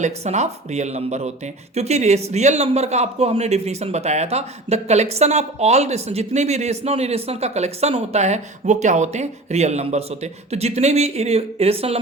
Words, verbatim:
Collection of real number होते हैं, क्योंकि रियल नंबर का आपको हमने डिफिनीशन बताया था, the collection of all rational, जितने भी रेशनल और इरेशनल का कलेक्शन होता है वो क्या होते हैं, रियल नंबर्स होते हैं। तो जितने भी इरेशनल